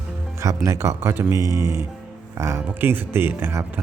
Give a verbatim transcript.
ครับในเกาะก็จะมี walking street นะครับ